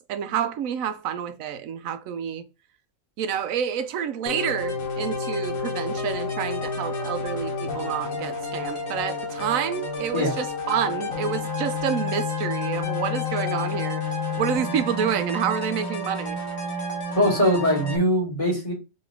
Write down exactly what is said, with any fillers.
and how can we have fun with it, and how can we, you know, it, it turned later into prevention and trying to help elderly people not get scammed. But at the time, it was yeah. just fun. It was just a mystery of what is going on here. What are these people doing, and how are they making money? Oh, so like you basically